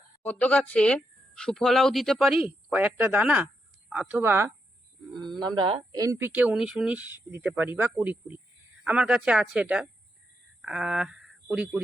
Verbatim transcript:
পদ্ম গাছে সুফলাও দিতে পারি কয়েকটা দানা, অথবা আমরা এনপিকে উনিশ উনিশ দিতে পারি বা কুড়ি কুড়ি। আমার কাছে আছে এটা কুড়ি কুড়ি